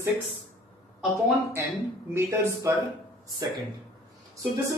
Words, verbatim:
six upon n meters per second. So this is